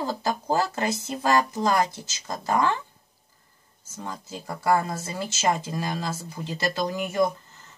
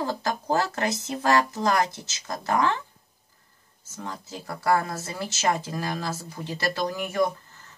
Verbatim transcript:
Вот такое красивое платьечко, да? Смотри, какая она замечательная у нас будет. Это у нее